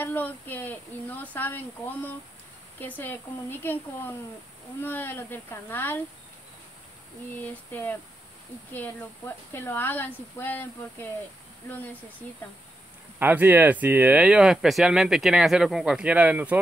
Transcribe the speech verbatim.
Lo que y no saben cómo, que se comuniquen con uno de los del canal y este y que lo que lo hagan si pueden, porque lo necesitan. Así es, si ellos especialmente quieren hacerlo con cualquiera de nosotros.